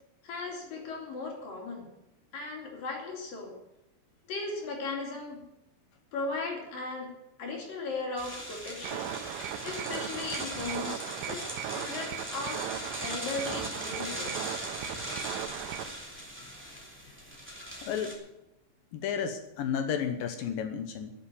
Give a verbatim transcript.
has become more common, and rightly so. These mechanisms provide an additional layer of protection, especially in homes with children or elderly individuals. Well, there is another interesting dimension.